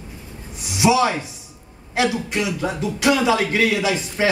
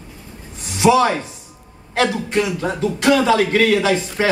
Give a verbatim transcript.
Voz é do cão, do cão da alegria da espécie.